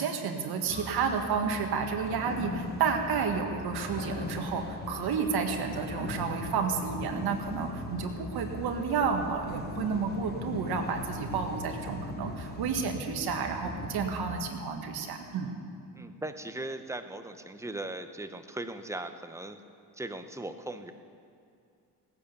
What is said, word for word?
先选择其他的方式，把这个压力大概有一个疏解了之后，可以再选择这种稍微放肆一点的，那可能你就不会过量了，也不会那么过度，让把自己暴露在这种可能危险之下，然后不健康的情况之下。嗯嗯，但其实，在某种情绪的这种推动下，可能这种自我控制